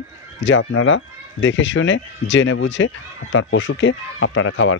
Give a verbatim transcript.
যে আপনারা দেখে শুনে জেনে বুঝে আপনার পশুকে আপনারা খাবার